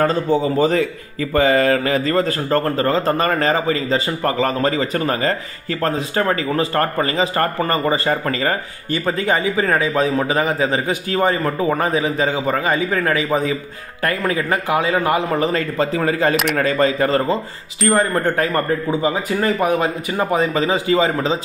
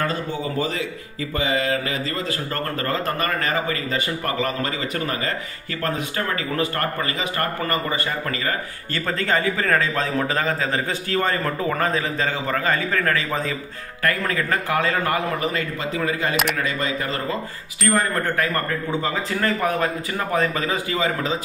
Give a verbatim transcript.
நடந்து போகும்போது இப்போ திவ்ய தர்ஷன் டோக்கன் தருவாங்க, தந்தாங்கன்னா நேராக போய் நீங்கள் தர்ஷன் பார்க்கலாம். அந்த மாதிரி வச்சுருந்தாங்க. இப்போ அந்த சிஸ்டமேட்டிக் ஒன்றும் ஸ்டார்ட் பண்ணலைங்க. ஸ்டார்ட் பண்ணால் கூட ஷேர் பண்ணிக்கிறேன். இப்போதைக்கு அலிப்பிரி நடைபாதை மட்டும் தாங்க திறந்திருக்கு. ஸ்ரீவாரி மட்டும் ஒன்றாம் தேதியிலேருந்து திறக்க போகிறாங்க. அலிப்பிரி நடைபாதை டைம் பண்ணி கேட்டிங்கன்னா காலையில் நாலு மணிலேருந்து நைட்டு பத்து மணி வரைக்கும் அலிப்பிரி நடைபாதை திறந்திருக்கும். ஸ்ரீவாரி மட்டும் டைம் அப்டேட் கொடுப்பாங்க. சின்ன பாதை சின்ன பாதைன்னு பார்த்தீங்கன்னா ஸ்ரீவாரி மட்டும் தான்